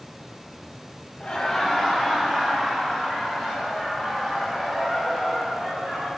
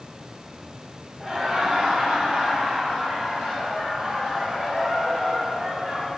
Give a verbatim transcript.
(no speech)